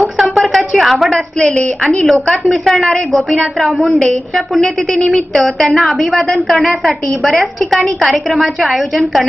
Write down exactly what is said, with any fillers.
लोकसंपर्काची आवड असलेले आणि लोकात मिसळणारे गोपीनाथराव मुंडे च्या पुण्यतिथीनिमित्त त्यांना अभिवादन करण्यासाठी बऱ्याच ठिकाणी कार्यक्रमाचे आयोजन करण्यात